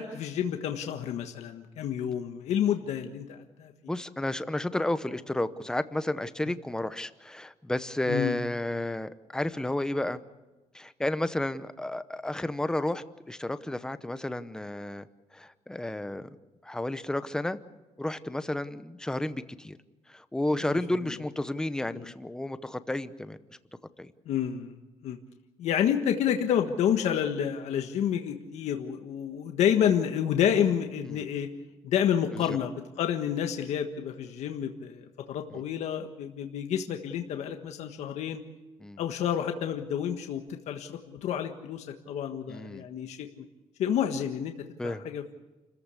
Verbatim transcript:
قعدت في الgym كام شهر مثلًا، كام يوم، إيه المدة اللي أنت قعدتها فيه؟ بُص، أنا ش أنا شاطر أوي في الاشتراك، وساعات مثلًا أشترك وما أروحش، بس إمم. آه، عارف اللي هو إيه بقى، يعني مثلًا أ آخر مرّة رُحت اشتركت دفعت مثلًا آآ حوالي اشتراك سَنة، رُحت مثلًا شهرين بالكتير، وشهرين دول مش شهرين. منتظمين يعني مش ومتقطعين كمان مش متقطعين. إمم، إمم. يعني أنت كده، كده ما بتداومش على ال على الgym كتير و و ودايمًا ودائم إن إمم، آآ دائم بالضبط، المقارنة، بتقارن الناس اللي هي بتبقى في الgym بفترات إمم، طويلة ب ب بجسمك اللي أنت بقى لك مثلًا شهرين إمم، أو شهر وحتى ما بتداومش وبتدفع الاشتراك وبتروح عليك فلوسك طبعًا، وده إمم، يعني شيء م شيء مُحزِن إن أنت تدفع فاهم. حاجة